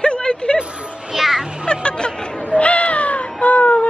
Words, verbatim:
You like it? Yeah. Oh.